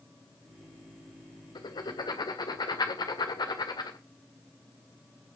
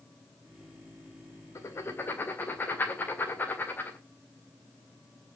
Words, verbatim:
(no speech)